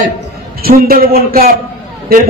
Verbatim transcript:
Sundarban cup এর